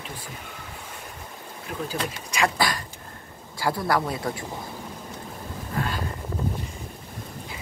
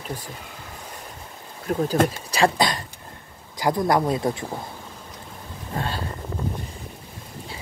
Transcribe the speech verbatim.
줬어요. 그리고 저기 자, 아, 자두나무에도 주고. 아.